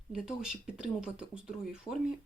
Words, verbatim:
Для того, щоб підтримувати у здоровій формі,